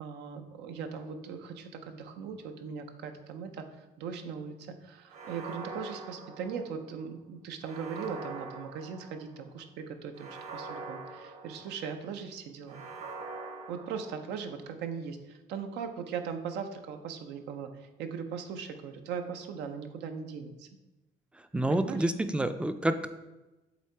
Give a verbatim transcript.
А, я там вот э, хочу так отдохнуть, вот у меня какая-то там это, дождь на улице. А я говорю, ну так ложись поспи. Да нет, вот м, ты же там говорила, там надо в магазин сходить, там кушать приготовить, там что-то посуду помыть. Я говорю, слушай, отложи все дела. Вот просто отложи, вот как они есть. Да ну как, вот я там позавтракала, посуду не помыла. Я говорю, послушай, говорю, твоя посуда, она никуда не денется. Ну вот Понимаешь? действительно, э, как